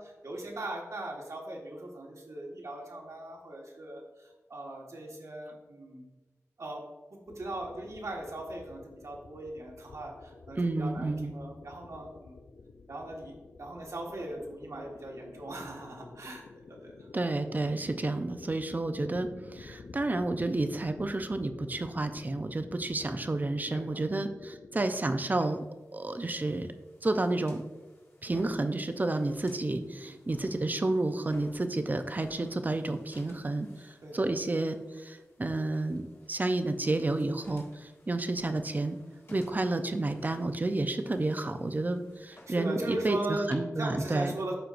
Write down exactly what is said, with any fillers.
有一些大大的消费，比如说可能就是医疗的账单啊，或者是呃这一些嗯呃不不知道就意外的消费可能就比较多一点的话，可能就比较难以平嗯。衡。然后呢，嗯，然后呢理然后呢消费的主义嘛也比较严重，对的对的。对对，是这样的。所以说我觉得当然我觉得理财不是说你不去花钱，我觉得不去享受人生。我觉得在享受呃，就是做到那种平衡，就是做到你自己你自己的收入和你自己的开支做到一种平衡，做一对。些，嗯，相应的节流以后，用剩下的钱为快乐去买单，我觉得也是特别好。我觉得是的，人就是一辈子说很短，对。你刚才说的